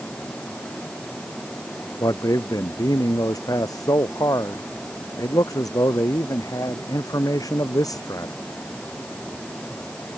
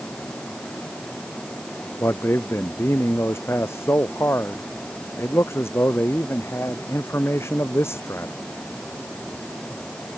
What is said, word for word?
But they've been beaming those past so hard, it looks as though they even had information of this threat.